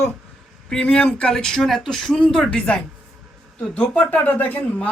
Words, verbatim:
Premium collection, এত সুন্দর design. তো দোপাট্টাটা দেখেন।